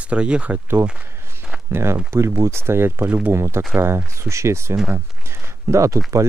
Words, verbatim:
быстро ехать, то пыль будет стоять по-любому такая существенная. Да, тут поле